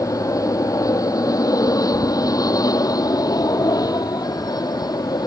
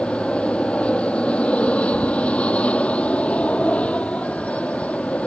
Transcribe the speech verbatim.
(no speech)